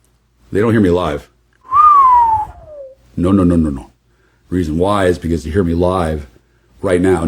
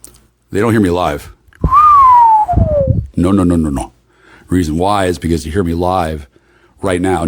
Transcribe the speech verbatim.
They don't hear me live. No, no, no, no, no. Reason why is because you hear me live right now.